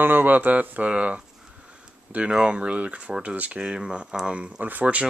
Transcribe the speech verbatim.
I don't know about that, but uh, do know I'm really looking forward to this game. Um, unfortunately,